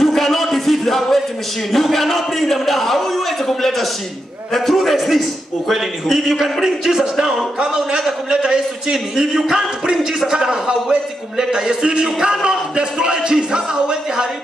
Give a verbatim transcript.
You cannot defeat them. You cannot bring them down. The truth is this. If you can bring Jesus down, if you can't bring Jesus down, if you cannot destroy Jesus,